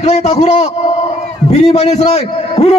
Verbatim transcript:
क्रेताखुरा बिरी मानिसलाई